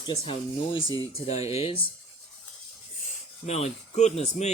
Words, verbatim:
just how noisy today is. My goodness me.